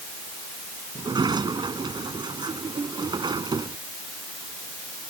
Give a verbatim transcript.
(no speech)